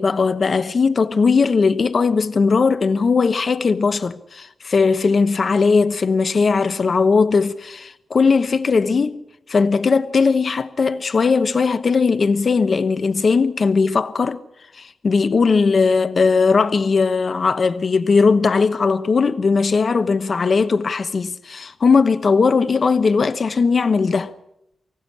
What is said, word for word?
بقى بقى في تطوير للاي اي باستمرار ان هو يحاكي البشر في في الانفعالات، في المشاعر، في العواطف، كل الفكرة دي. فانت كده بتلغي، حتى شوية بشوية هتلغي الانسان، لان الانسان كان بيفكر، بيقول آه، آه، رأي، آه، ع- بي- بيرد عليك على طول بمشاعر وبانفعالات وبأحاسيس. هما بيطوروا الاي اي دلوقتي عشان يعمل ده.